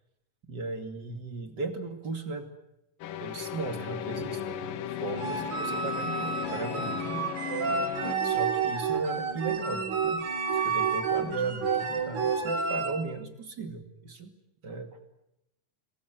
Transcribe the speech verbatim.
E aí, dentro do curso, né, eles mostram que existem formas de você pagar em pagar menos, né. Só que isso não é ilegal, né. Você tem que ter um planejamento e tentar sempre pagar o menos possível. Isso, né,